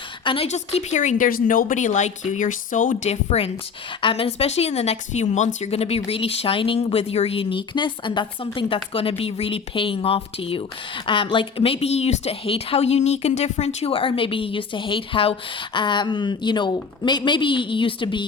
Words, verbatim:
And I just keep hearing there's nobody like you. You're so different. Um, and especially in the next few months, you're going to be really shining with your uniqueness. And that's something that's going to be really paying off to you. Um, like maybe you used to hate how unique and different you are. Maybe you used to hate how, um, you know, may- maybe you used to be